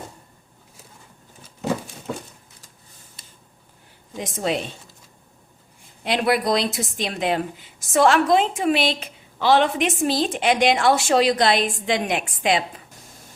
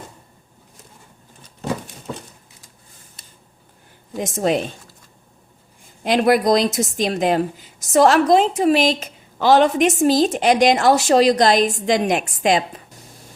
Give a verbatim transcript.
This way. And we're going to steam them. So I'm going to make all of this meat and then I'll show you guys the next step.